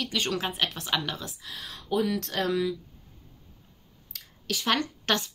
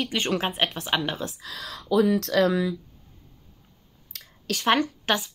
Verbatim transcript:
um ganz etwas anderes. Und ähm, ich fand das